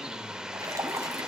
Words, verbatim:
(no speech)